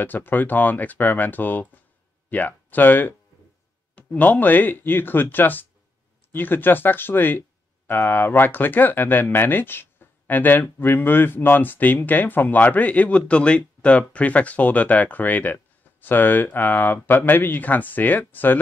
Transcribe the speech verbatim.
It's a proton experimental. Yeah. So normally you could just you could just actually uh, right click it and then manage and then remove non-Steam game from library. It would delete the prefix folder that I created. So, uh, but maybe you can't see it. So